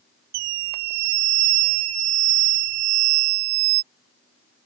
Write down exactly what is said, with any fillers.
(no speech)